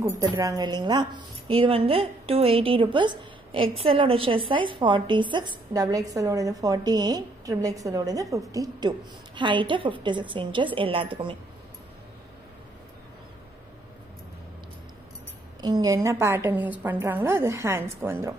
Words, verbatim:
கொடுத்துடுறாங்க இல்லைங்களா. இது வந்து two eighty rupees. எக்ஸ்எலோட chest size forty six, double எக்ஸ்எலோட forty eight, triple எக்ஸ்எலோட fifty two, height fifty six inches எல்லாத்துக்குமே. இங்கே என்ன பேட்டர்ன் யூஸ் பண்ணுறாங்களோ அது ஹேண்ட்ஸ்க்கு வந்துடும்.